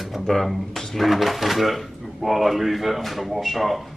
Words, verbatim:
and then just leave it for a bit. While I leave it, I'm going to wash up